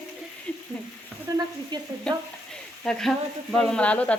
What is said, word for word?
कुठं नक्की येत बघा बघ मला आलो होता